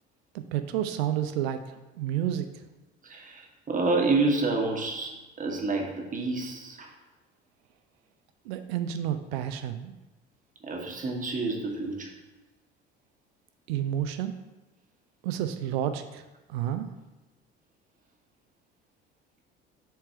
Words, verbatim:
The petrol sound is like music. Uh, E V sounds is like the peace. The engine of passion, Efficiency is the future. emotion versus logic. Huh?